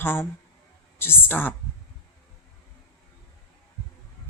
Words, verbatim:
home. Just stop.